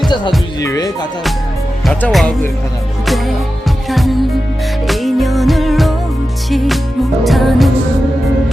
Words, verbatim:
진짜 사주지 왜 가짜 가짜 와갖고 이렇게 하냐고. 인연을 놓지 못하는